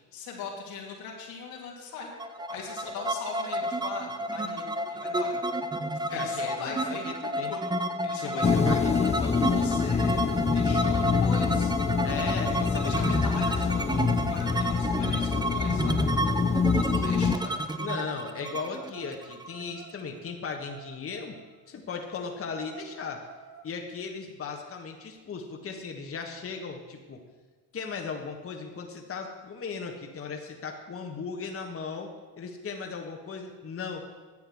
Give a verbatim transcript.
Você bota o dinheiro no pratinho, levanta e sai. Aí você só dá um salve nele, tipo, ah, tá ali, e vai embora. Cara, você vai e vai também. Ele só vai ser partido quando você deixou depois. É, você deixa ele trabalhar no Não, é igual aqui, aqui tem isso também. Quem paga em dinheiro, você pode colocar ali e deixar. E aqui eles basicamente expulsam, porque assim, eles já chegam, tipo... Quer mais alguma coisa? Enquanto você tá comendo aqui, tem hora que você tá com o hambúrguer na mão, eles querem mais alguma coisa? Não.